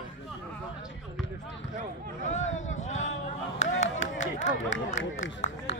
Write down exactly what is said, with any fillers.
Evo.